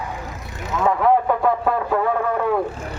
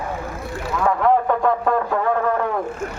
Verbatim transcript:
मघाटचा पोर वडवडे